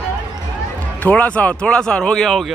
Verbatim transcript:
थोड़ा सा थोड़ा सा हो गया हो गया